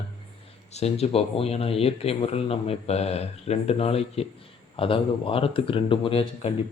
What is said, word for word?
செஞ்சு பார்ப்போம். ஏன்னா இயற்கை முறையில் நம்ம இப்போ ரெண்டு நாளைக்கு, அதாவது வாரத்துக்கு ரெண்டு முறையாச்சும் கண்டிப்பாக